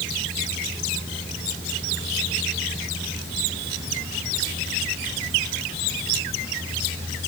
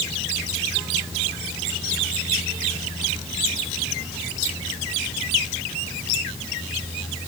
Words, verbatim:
(no speech)